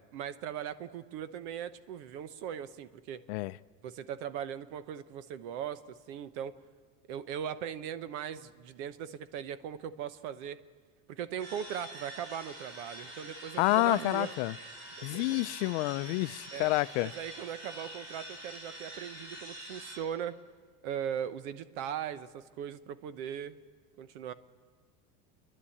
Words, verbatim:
Mas trabalhar com cultura também é, tipo, viver um sonho, assim, porque é. você tá trabalhando com uma coisa que você gosta, assim, então eu, eu aprendendo mais de dentro da secretaria como que eu posso fazer, porque eu tenho um contrato, vai acabar meu trabalho, então depois eu Ah, caraca! Rua. Vixe, mano, vixe, é, caraca. Mas aí quando acabar o contrato eu quero já ter aprendido como que funciona uh, os editais, essas coisas, para poder continuar.